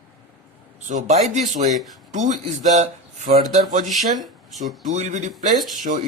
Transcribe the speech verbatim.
So by this way, two is the further position. So two will be replaced. So